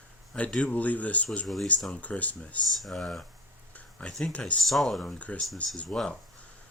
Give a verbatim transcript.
I do believe this was released on Christmas. Uh, I think I saw it on Christmas as well.